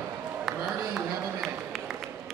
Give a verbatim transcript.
Marty, you have a minute.